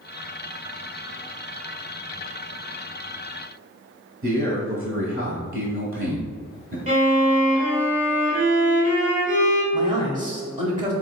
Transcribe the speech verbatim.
The air, though very hot, gave no pain. My eyes, unaccustomed